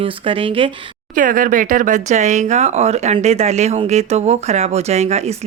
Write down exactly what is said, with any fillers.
use करेंगे, क्योंकि अगर बैटर बच जाएगा और अंडे डाले होंगे तो वो ख़राब हो जाएगा, इसलिए